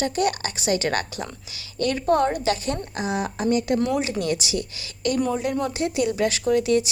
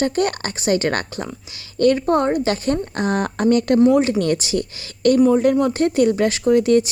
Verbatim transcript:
হাতটাকে এক সাইডে রাখলাম। এরপর দেখেন আমি একটা মোল্ড নিয়েছি, এই মোল্ডের মধ্যে তেল ব্রাশ করে দিয়েছি।